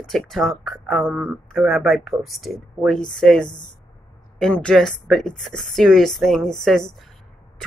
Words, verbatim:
TikTok um, a rabbi posted where he says in jest, but it's a serious thing. He says